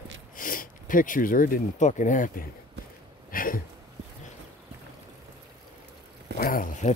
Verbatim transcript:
pictures or it didn't fucking happen. Wow, that's